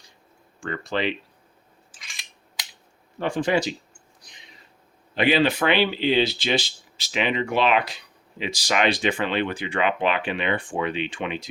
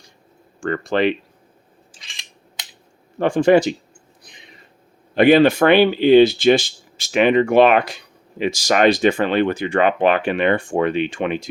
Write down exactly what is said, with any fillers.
Rear plate. Nothing fancy. Again, the frame is just standard Glock. It's sized differently with your drop block in there for the twenty-two